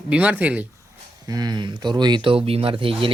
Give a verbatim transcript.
બીમાર થયેલી હમ તો રોહિત તો બીમાર થઈ ગયેલી